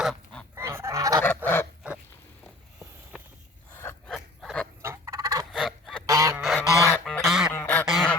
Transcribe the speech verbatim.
(no speech)